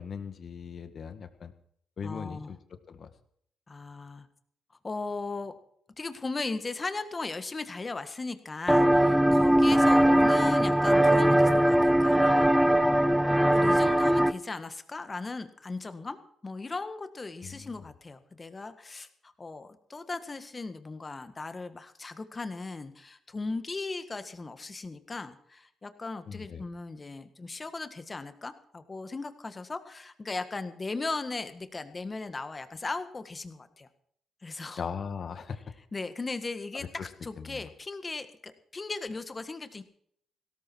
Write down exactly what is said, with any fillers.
않는지에 대한 약간 의문이 좀 어. 들었던 것 같습니다. 아. 어 어떻게 보면 인제 사 년 동안 열심히 달려왔으니까 거기에서 오는 약간 그런 것도 있을 것 같아요. 그러니까 뭐 '우리 이 정도 하면 되지 않았을까?'라는 안정감? 뭐 이런 것도 있으신 것 음. 같아요. 그 내가 어 또 다신 뭔가 나를 막 자극하는 동기가 지금 없으시니까 약간 음 어떻게 네. 보면 인제 '좀 쉬어가도 되지 않을까?'라고 생각하셔서 그러니까 약간 내면에 그러니까 내면의 나와 약간 싸우고 계신 것 같아요. 그래서 아. 네 근데 이제 아 네 이게 딱 그럴 수도 있겠네요. 좋게 핑계 그러니까 핑계가 요소가 생겼죠.